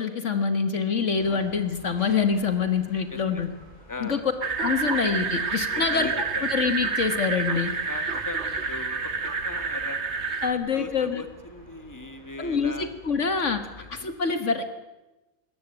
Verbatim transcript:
కి సంబంధించినవి లేదు అంటే సమాజానికి సంబంధించినవి ఇట్లా ఉంటుంది. ఆ! ఇంకా కొన్ని సాంగ్స్ ఉన్నాయి. 'కృష్ణ' గారు కూడా రీమేక్ చేశారండి. కష్టమొద్దు కొత్తకార అదే కదా! అవసరమొచ్చింది వేళ మ్యూజిక్ కూడా అసలు భలే వెరై